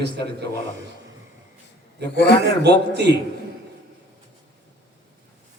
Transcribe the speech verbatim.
বিস্তারিত বলা হয়েছে যে কোরআনের ভক্তি